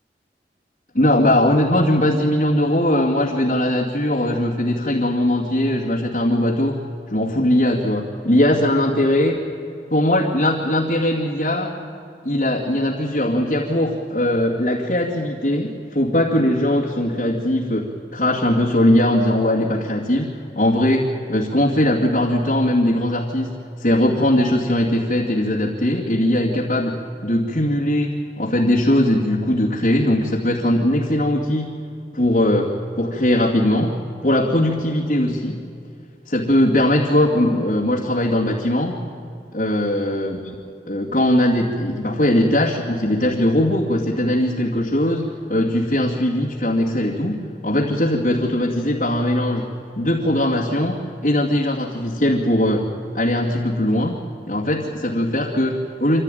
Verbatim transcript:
Non, bah honnêtement, tu me passes dix millions d'euros, euh, moi je vais dans la nature, euh, je me fais des treks dans le monde entier, je m'achète un beau bateau, je m'en fous de l'I A, tu vois. L'I A, c'est un intérêt. Pour moi, l'in- l'intérêt de l'I A, il a, il y en a plusieurs. Donc il y a pour euh, la créativité, faut pas que les gens qui sont créatifs euh, crachent un peu sur l'I A en disant ouais, elle n'est pas créative. En vrai, euh, ce qu'on fait la plupart du temps, même des grands artistes, c'est reprendre des choses qui ont été faites et les adapter. Et l'I A est capable de cumuler en fait des choses et du coup de créer. Donc ça peut être un excellent outil pour, euh, pour créer rapidement. Pour la productivité aussi, ça peut permettre, tu vois, comme, euh, moi je travaille dans le bâtiment, euh, euh, quand on a des, parfois il y a des tâches où c'est des tâches de robot, quoi. C'est t'analyses quelque chose, euh, tu fais un suivi, tu fais un Excel et tout. En fait, tout ça, ça peut être automatisé par un mélange de programmation et d'intelligence artificielle pour euh, aller un petit peu plus loin. Et en fait, ça peut faire que, au lieu de